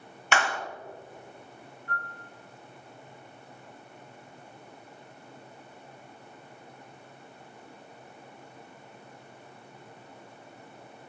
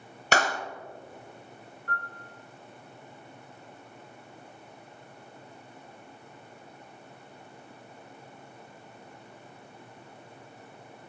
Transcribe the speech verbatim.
(no speech)